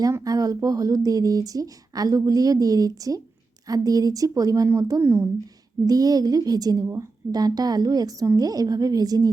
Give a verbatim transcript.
আর অল্প হলুদ দিয়ে দিয়েছি, আলুগুলিও দিয়ে দিচ্ছি আর দিয়ে দিচ্ছি পরিমাণ মতো নুন। দিয়ে এগুলি ভেজে নেব। ডাঁটা আলু একসঙ্গে এভাবে ভেজে নিচ্ছি।